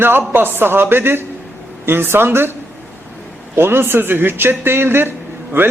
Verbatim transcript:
İbn Abbas sahabedir, insandır. Onun sözü hüccet değildir. Ve